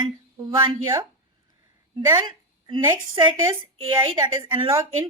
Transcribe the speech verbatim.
one here. Then next set is A I, that is analog input.